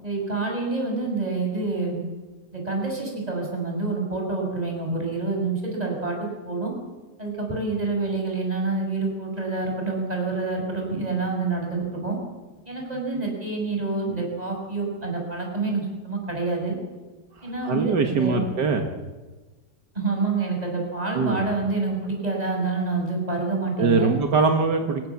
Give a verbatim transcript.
எ காலையிலேயே வந்து இந்த இது இந்த கந்தசஷ்டி கவசம் வந்து ஒண்ணு போட்டு விட்டுருவேங்க. ஒரு இருபது நிமிஷத்துக்கு அது பாட்டுக்கு போடும். அதுக்கப்புறம் இதர வேலைகள் என்னன்னா வீடு கூட்டுறதா இருக்கட்டும், கழுவுறதா இருக்கட்டும், இதெல்லாம் வந்து நடந்துகிட்டு இருக்கும். எனக்கு வந்து இந்த தேநீரோ, இந்த காஃபியோ அந்த பழக்கமே எனக்கு சுத்தமா கிடையாது. ஏன்னா நல்ல வந்து இந்த விஷயமா இருக்கே! ஆமாங்க. எனக்கு அந்த பால் ம். வாடை வந்து எனக்கு பிடிக்காதா, அதனால நான் வந்து பருக அது மாட்டேங்க. ரொம்ப காலமாவே குடிக்